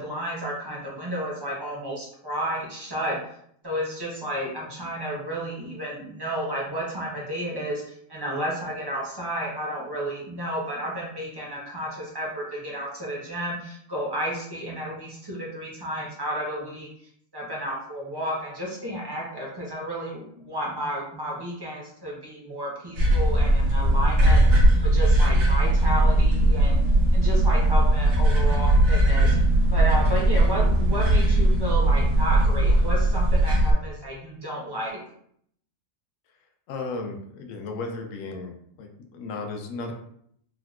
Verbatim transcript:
blinds are kind of, the window is like almost pried shut. So it's just like I'm trying to really even know like what time of day it is. And unless I get outside, I don't really know. But I've been making a conscious effort to get out to the gym, go ice skating at least two to three times out of the week, stepping out for a walk and just staying active because I really want my my weekends to be more peaceful and in alignment with just like vitality and and just like helping overall fitness. But uh, but yeah, what what makes you feel like not great? What's something that happens that you don't like? Um, again, the weather being like not as not